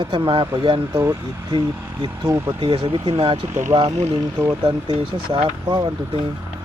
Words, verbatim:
ธรรมาปยันโตอิทธิอิทธุปเทสวิธินาชิตวามุนิงโทตันเตชะสาเพราะวันตุเต